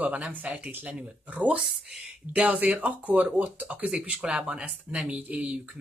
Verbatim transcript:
nem feltétlenül rossz, de azért akkor ott a középiskolában ezt nem így éljük meg.